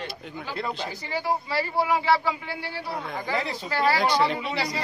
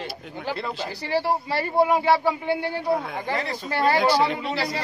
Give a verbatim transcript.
इसीलिए तो मैं भी बोल रहा हूँ कि आप कंप्लेन देंगे तो अगर उसमें है तो हम